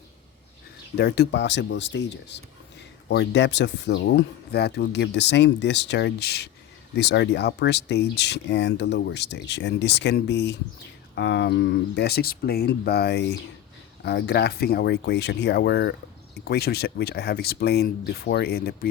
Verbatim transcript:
There are two possible stages or depths of flow that will give the same discharge. These are the upper stage and the lower stage, and this can be um, best explained by uh, graphing our equation here. Our equation which I have explained before in the previous